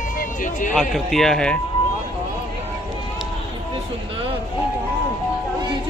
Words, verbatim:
आकृतियाँ है। सुंदर